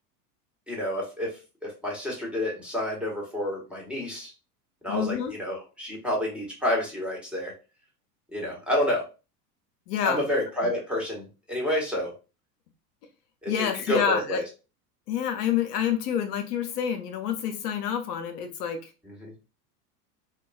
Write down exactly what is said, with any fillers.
You know, if if if my sister did it and signed over for my niece, and I was like, Mhm. you know, she probably needs privacy rights there, you know, I don't know. I'm a Yeah. very private person anyway, so it it could Yes, go both yeah, uh, ways. yeah, I am I am too, and like you were saying, you know, once they sign off on it, it's like Mhm.